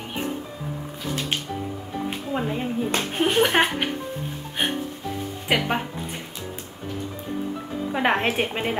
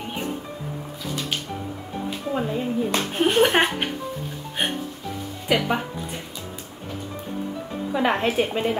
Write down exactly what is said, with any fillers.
หิววันแล้วยังหิวเจ็ดปะเจ็ดก็ด่าให้เจ็ดไม่ได้ด่า